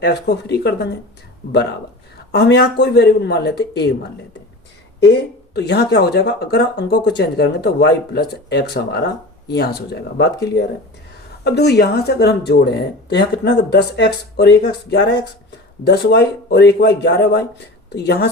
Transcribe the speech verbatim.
X को free कर देंगे बराबर। हम यहाँ कोई वेरिएबल मान लेते ए मान लेते ए, तो यहाँ क्या हो जाएगा, अगर हम अंकों को चेंज करेंगे तो वाई प्लस एक्स हमारा यहाँ से हो जाएगा। बात क्लियर है। अब देखो यहाँ से अगर हम जोड़े हैं तो यहाँ कितना, दस एक्स और एक एक्स ग्यारह एक्स, दस वाई और एक वाई ग्यारह वाई, तो यहाँ